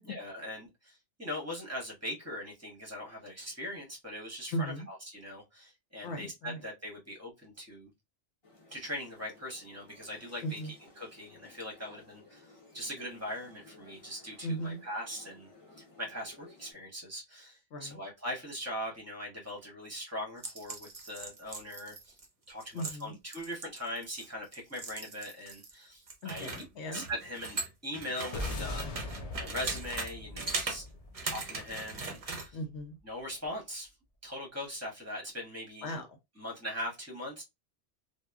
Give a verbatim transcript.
Yeah, and, you know, it wasn't as a baker or anything because I don't have that experience, but it was just front of Mhm. house, you know, and they Right, said right. that they would be open to to training the right person, you know, because I do like Mhm. baking and cooking, and I feel like that would have been just a good environment for me just due to my Mhm. past and my past work experiences. So Right. I applied for this job, you know, I developed a really strong rapport with the owner, talked to him on the phone Mhm. two different times, he kinda picked my brain a bit, and I Okay, yeah. sent him an email with, uh, my resume, you know, just talking to him, and Mhm. no response. Total ghost after that. It's been maybe Wow. month and a half, two months.